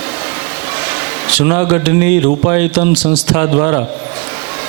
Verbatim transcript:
જૂનાગઢની રૂપાયતન સંસ્થા દ્વારા